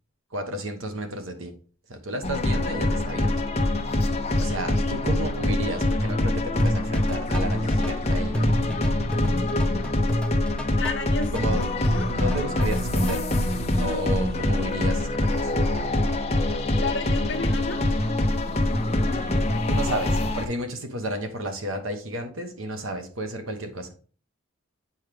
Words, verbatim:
cuatrocientos metros de ti. O sea, tú la estás viendo y ella te está viendo. O sea, ¿tú cómo vivirías? Porque no creo que te puedas enfrentar a la araña gigante ahí. La araña sí. ¿Cómo te gustaría esconder? ¿O cómo irías a esconder? ¿La araña es venenosa? No sabes, porque hay muchos tipos de araña por la ciudad. Hay gigantes y no sabes, puede ser cualquier cosa.